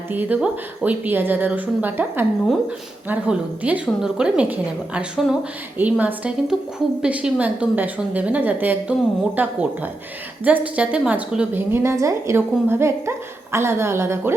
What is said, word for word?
দিয়ে দেবো ওই পেঁয়াজ আদা রসুন বাটা আর নুন আর হলুদ দিয়ে সুন্দর করে মেখে নেব। আর শোনো, এই মাছটা কিন্তু খুব বেশি একদম বেসন দেবে না, যাতে একদম মোটা কোট হয়, জাস্ট যাতে মাছগুলো ভেঙে না যায় এরকমভাবে একটা আলাদা আলাদা করে